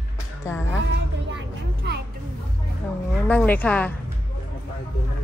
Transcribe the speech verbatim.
จ้านั่งเลยค่ะ